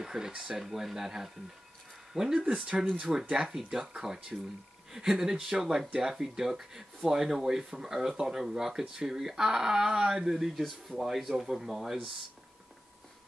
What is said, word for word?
The critics said when that happened. When did this turn into a Daffy Duck cartoon? And then it showed like Daffy Duck flying away from Earth on a rocket screaming, ah, and then he just flies over Mars.